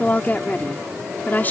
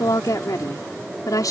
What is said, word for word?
So I'll get ready, but I